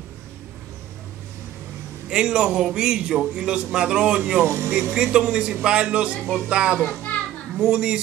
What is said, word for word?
en Los Ovillos y Los Madroños, Distrito Municipal Los Botados, municipio